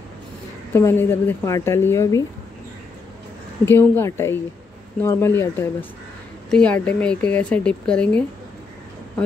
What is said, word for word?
तो मैंने इधर देखो आटा लिया, अभी गेहूं का आटा है, ये नॉर्मल ही आटा है बस। तो ये आटे में एक एक ऐसा डिप करेंगे